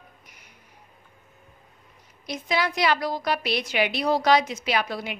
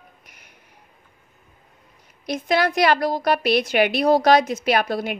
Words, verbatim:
इस तरह से आप लोगों का पेज रेडी होगा जिस पे आप लोगों ने